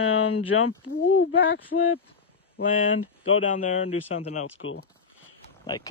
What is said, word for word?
Down, jump, woo, backflip, land, go down there and do something else cool. Like